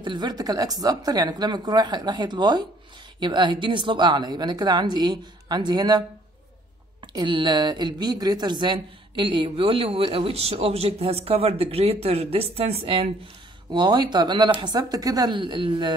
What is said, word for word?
الفيرتيكال اكسس اكتر، يعني كل ما يكون رايح ناحيه الواي يبقى هيديني سلوب اعلى. يبقى انا كده عندي ايه؟ عندي هنا البي greater than الاي. بيقول لي which object has covered the greater distance and y. طب انا لو حسبت كده ال